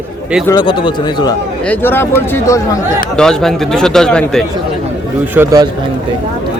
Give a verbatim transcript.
এই জোড়া কত বলছেন? এই জোড়া এই জোড়া বলছি দশ ভাঙতে। দশ ভাঙতে দুশো দশ ভাঙতে দুশো দশ ভাঙতে